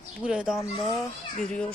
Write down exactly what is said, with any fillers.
Buradan da görüyorsunuz.